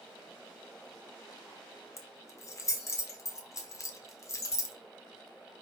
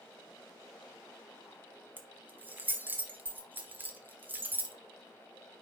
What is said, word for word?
(no speech)